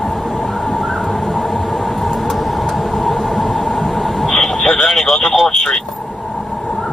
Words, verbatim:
ten ninety, go to Court Street.